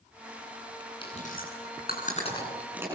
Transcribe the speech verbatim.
(no speech)